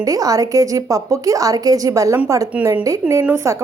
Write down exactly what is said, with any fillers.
అండి అర కేజీ పప్పుకి అర కేజీ బెల్లం పడుతుందండి. నేను సగం